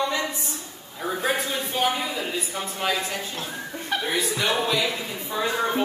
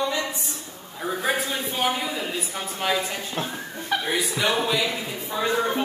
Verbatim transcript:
I regret to inform you that it has come to my attention there is no way we can further